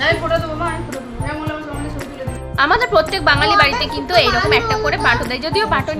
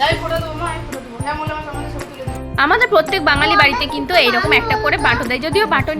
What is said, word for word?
আমাদের প্রত্যেক বাঙালি বাড়িতে কিন্তু এইরকম একটা করে বাঁটো দেয়, যদিও বাঁটো